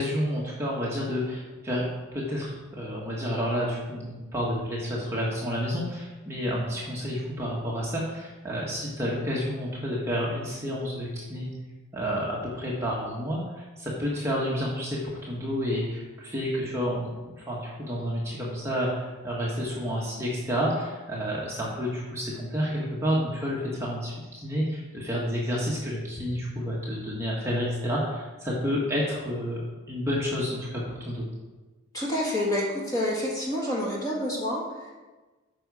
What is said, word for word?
en tout cas, on va dire de faire peut-être, heu, on va dire alors là, du coup, on parle de l'espace relaxant à la maison, mais un petit conseil, du coup, par rapport à ça, heu, si tu as l'occasion, en tout cas, de faire une séance de kiné, heu, à peu près par mois, ça peut te faire du bien, tu sais, pour ton dos et le fait que, tu vois, on enfin, du coup, dans un métier comme ça, heu, rester souvent assis et cetera, heu, c'est un peu, du coup, sédentaire quelque part, donc tu vois, le fait de faire un petit peu de kiné, de faire des exercices que le kiné, du coup, va te donner à faire et cetera, ça peut être, heu, une bonne chose, en tout cas pour ton dos. Tout à fait. Bah, écoute, heu, effectivement, j'en aurais bien besoin